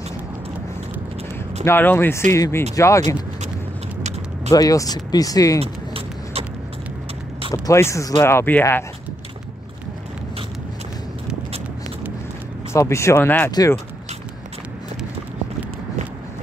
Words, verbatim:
not only see me jogging, but you'll be seeing the places that I'll be at. So I'll be showing that too.